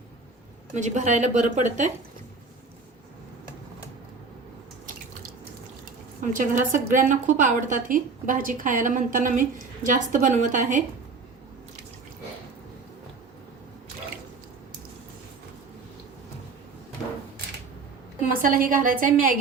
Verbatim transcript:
म्हणजे भरायला बरं पडतंय. आमच्या घरात सगळ्यांना खूप आवडतात ही भाजी खायला, म्हणताना मी जास्त बनवत आहे. मसाला ही घालायचा आहे. मॅगी